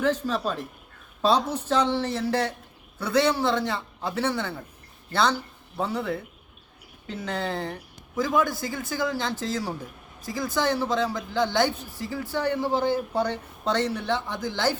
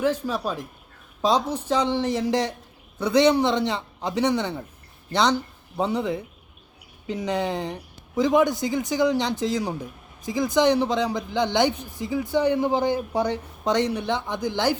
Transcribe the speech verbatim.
സുരേഷ് മേപ്പാടി, പാപ്പൂസ് ചാനലിന് എൻ്റെ ഹൃദയം നിറഞ്ഞ അഭിനന്ദനങ്ങൾ. ഞാൻ വന്നത് പിന്നെ ഒരുപാട് ചികിത്സകൾ ഞാൻ ചെയ്യുന്നുണ്ട്. ചികിത്സ എന്ന് പറയാൻ പറ്റില്ല, ലൈഫ് ചികിത്സ എന്ന് പറയ പറയുന്നില്ല, അത് ലൈഫ്